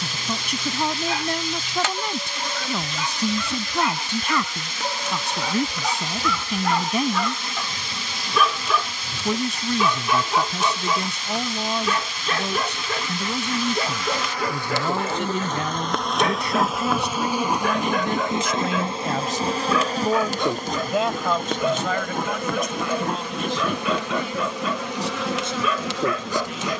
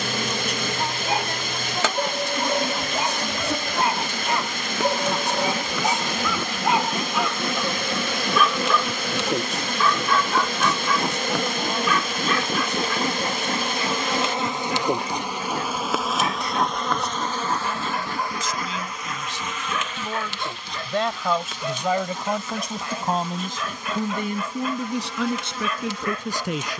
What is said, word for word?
But she could hardly have known much what I meant. You always seem so bright and happy. That's what Rufus said walking in the game. For this reason, Rufus begins all lives goats and those nations, melting and down, which shall constantly threading their constrained council. Lord, that house desired a conference with the Commons, whom they informed of this unexpected protestation.